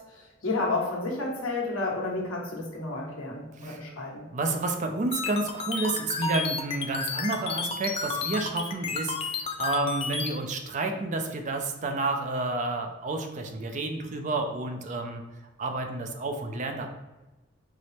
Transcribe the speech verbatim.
jeder aber auch von sich erzählt oder oder wie kannst du das genau erklären oder beschreiben? Was was bei uns ganz cool ist, ist wieder 'n 'n ganz anderer Aspekt. Was wir schaffen, ist, ähm, wenn wir uns streiten, dass wir das danach, äh, aussprechen. Wir reden drüber und, ähm, arbeiten das auf und lernen da